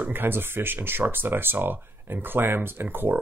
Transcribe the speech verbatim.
certain kinds of fish and sharks that I saw, and clams and coral.